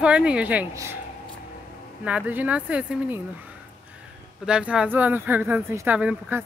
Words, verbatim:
Forninho, gente. Nada de nascer esse menino. O Davi tava zoando, perguntando se a gente tava indo pro caçador.